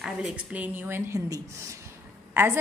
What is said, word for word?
I will explain you in Hindi. As